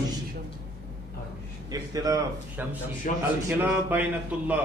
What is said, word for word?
اختلاف الخلاف بين الطلاب